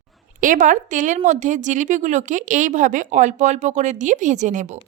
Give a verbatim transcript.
এবার তেলের মধ্যে জিলিপিগুলোকে এইভাবে অল্প অল্প করে দিয়ে ভেজে নেব।